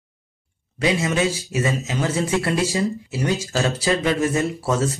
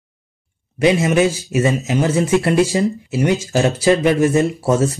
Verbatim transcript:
Brain hemorrhage is an emergency condition in which a ruptured blood vessel causes